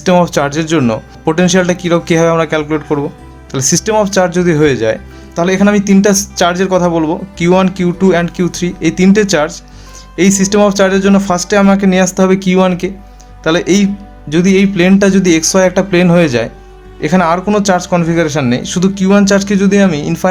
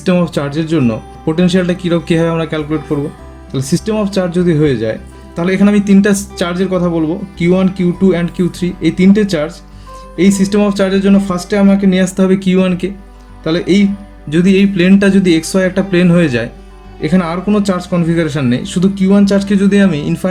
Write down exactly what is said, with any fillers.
System of চার্জের জন্য পোটেনশিয়ালটা কীরকম কীভাবে আমরা ক্যালকুলেট করব। তাহলে সিস্টেম অফ চার্জ যদি হয়ে যায় তাহলে এখানে আমি তিনটা চার্জের কথা বলবো, Q one Q two and Q three, এই তিনটে চার্জ। এই সিস্টেম অফ চার্জের জন্য ফার্স্টে আমাকে নিয়ে আসতে হবে কিউ ওয়ানকে। তাহলে এই যদি এই প্লেনটা যদি এক্স ওয়াই একটা প্লেন হয়ে যায়, এখানে আর কোনো চার্জ কনফিগারেশান নেই, শুধু কিউ ওয়ান চার্জকে যদি আমি ইনফাইনাইট